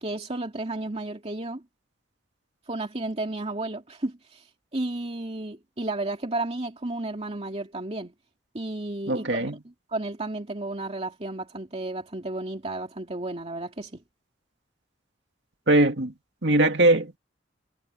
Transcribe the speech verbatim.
que es solo tres años mayor que yo. Fue un accidente de mis abuelos. y, y la verdad es que para mí es como un hermano mayor también. Y, y Ok. con, él, con él también tengo una relación bastante, bastante bonita, bastante buena, la verdad es que sí. Pues mira que